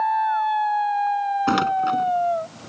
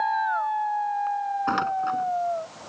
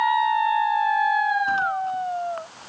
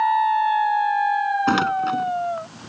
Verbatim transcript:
(no speech)